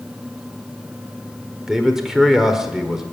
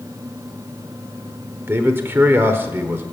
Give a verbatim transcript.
David's curiosity was